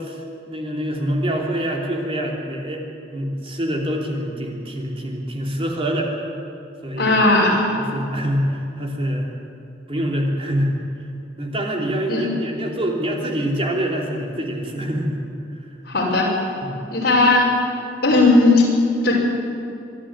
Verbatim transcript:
那个那个什么庙会啊、聚会啊，呃嗯，吃的都挺挺挺挺挺适合的，所以它是啊，它是不用热的。当然你要你要你要你要做你要自己加热，那是自己的事。好的，嗯，那它，嗯，对，